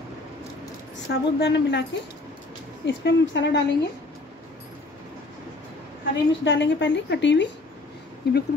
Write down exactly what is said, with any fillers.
साबुदाना मिला के इस पे मसाला डालेंगे। हरी मिर्च डालेंगे पहले कटी हुई, ये बिल्कुल